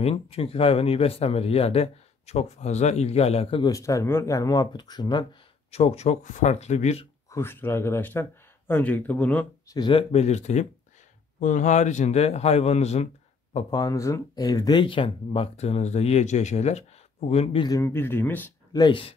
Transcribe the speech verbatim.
Çünkü hayvan iyi beslenmediği yerde çok fazla ilgi alaka göstermiyor. Yani muhabbet kuşundan çok çok farklı bir kuştur arkadaşlar. Öncelikle bunu size belirteyim. Bunun haricinde hayvanınızın, papağanınızın evdeyken baktığınızda yiyeceği şeyler bugün bildiğim, bildiğimiz Lay's